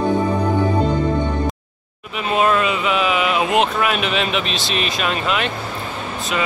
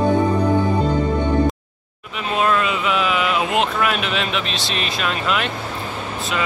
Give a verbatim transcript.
A bit more of a, a walk around of M W C Shanghai. So